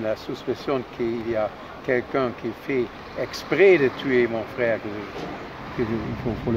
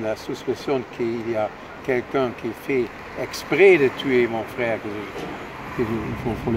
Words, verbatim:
La suspicion qu'il y a quelqu'un qui fait exprès de tuer mon frère, qu'il faut